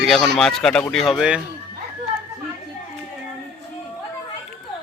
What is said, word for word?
এখন মাছ কাটাকুটি হবে।